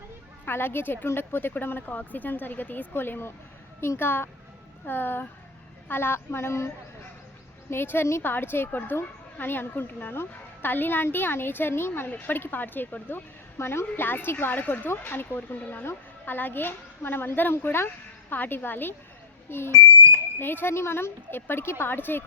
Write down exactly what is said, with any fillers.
అలాగే చెట్టు ఉండకపోతే కూడా మనకు ఆక్సిజన్ సరిగ్గా తీసుకోలేము. ఇంకా అలా మనం నేచర్ని పాడు చేయకూడదు అని అనుకుంటున్నాను. తల్లి లాంటి ఆ నేచర్ని మనం ఎప్పటికీ పాడు చేయకూడదు, మనం ప్లాస్టిక్ వాడకూడదు అని కోరుకుంటున్నాను. అలాగే మనం అందరం కూడా పాటివ్వాలి. ఈ నేచర్ని మనం ఎప్పటికీ పాడు చేయకూడదు.